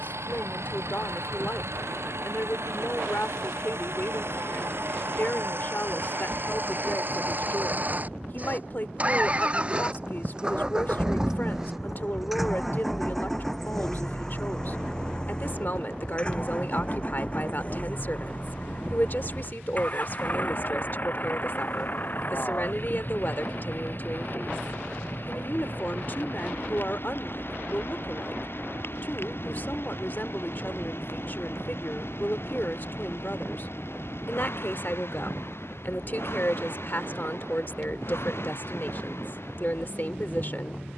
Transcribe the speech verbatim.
spring until dawn if you like, and there would be no wrathful Katie waiting for him, bearing the chalice that held the bread for his joy. He might play pool at McCloskey's with his roistering friends until Aurora dimmed the electric bulbs if he chose. At this moment, the garden was only occupied by about ten servants, who had just received orders from their mistress to prepare the supper, the serenity of the weather continuing to increase. In a uniform, two men who are unlike will look alike. Two who somewhat resemble each other in feature and figure will appear as twin brothers. In that case, I will go. And the two carriages passed on towards their different destinations. They're in the same position,